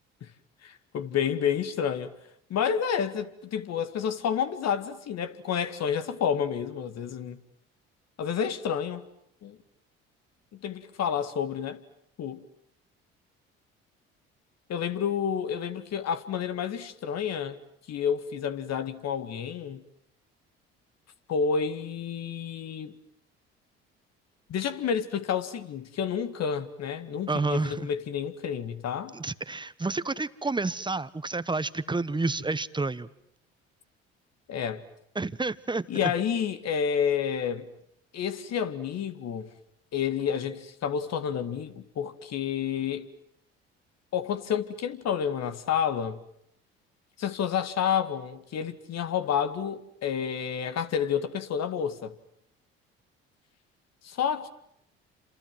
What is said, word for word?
Foi bem, bem estranho. Mas é, tipo, as pessoas formam amizades assim, né? Conexões dessa forma mesmo. Às vezes, às vezes é estranho. Não tem muito o que falar sobre, né? Tipo, eu lembro, eu lembro que a maneira mais estranha que eu fiz amizade com alguém foi. Deixa eu primeiro explicar o seguinte, que eu nunca, né? Nunca em minha Aham. vida cometi nenhum crime, tá? Você quando tem que começar o que você vai falar explicando isso é estranho. É. E aí, é, esse amigo, ele, a gente acabou se tornando amigo porque aconteceu um pequeno problema na sala. As pessoas achavam que ele tinha roubado, é, a carteira de outra pessoa da bolsa. Só que